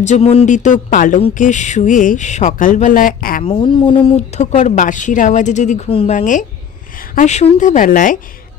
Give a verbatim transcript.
রাজ্যমণ্ডিত পালঙ্কে শুয়ে সকালবেলায় এমন মনোমুগ্ধকর বাঁশির আওয়াজে যদি ঘুম ভাঙে, আর সন্ধ্যাবেলায়